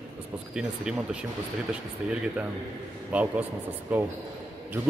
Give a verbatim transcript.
Tas paskutinis Rimanto Šimkus tritaškis, tai irgi ten, vau, kosmosas, sakau. Džiugu